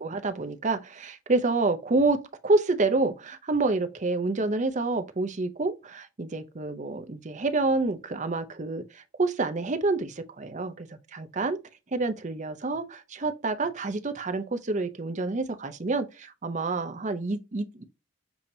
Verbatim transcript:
하다 보니까 그래서 고 코스대로 한번 이렇게 운전을 해서 보시고 이제 그 뭐 인제 해변 그 아마 그 코스 안에 해변도 있을 거예요. 그래서 잠깐 해변 들려서 쉬었다가 다시 또 다른 코스로 이렇게 운전을 해서 가시면 아마 한 이 이